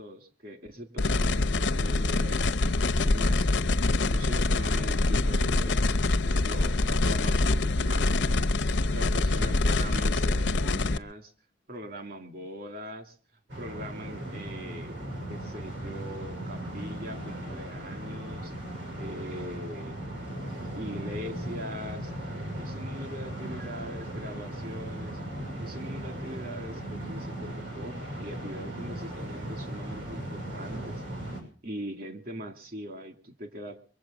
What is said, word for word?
que ese programan bodas, programan, eh, qué sé yo, capillas, cumpleaños, eh, iglesias, un sinnúmero de actividades, grabaciones, un sinnúmero de actividades que utiliza Puerto Rico y al final conoces gente sumamente importantes y gente masiva y tú te quedas